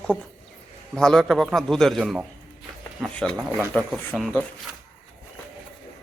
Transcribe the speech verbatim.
খুব ভালো একটা বকনা দুধের জন্য। মাশাআল্লাহ, ওলানটা খুব সুন্দর।